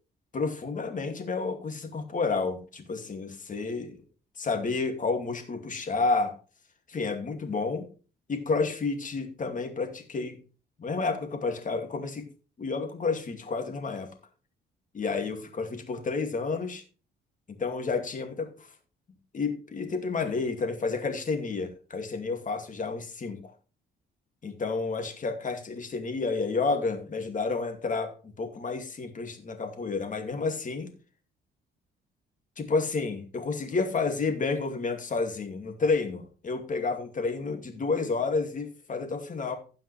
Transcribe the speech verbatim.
Profundamente minha consciência corporal. Tipo assim, você saber qual músculo puxar. Enfim, é muito bom. E CrossFit também pratiquei. Na mesma época que eu praticava, eu comecei o yoga com CrossFit, quase na mesma época. E aí eu fiz CrossFit por três anos, então eu já tinha muita. E, e sempre malhei, também fazia calistenia. Calistenia eu faço já há uns cinco. Então, acho que a calistenia e a yoga me ajudaram a entrar um pouco mais simples na capoeira. Mas mesmo assim, tipo assim, eu conseguia fazer bem os movimentos sozinho. No treino, eu pegava um treino de duas horas e fazia até o final.